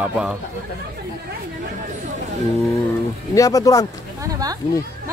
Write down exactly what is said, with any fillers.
Apa? Hmm, ini apa tulang? Mana, Bang? Ini.